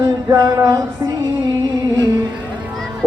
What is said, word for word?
ਜਾਣਾ ਸੀ